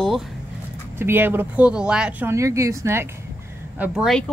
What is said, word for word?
to be able to pull the latch on your gooseneck, a break